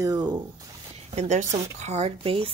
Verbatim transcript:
And there's some card base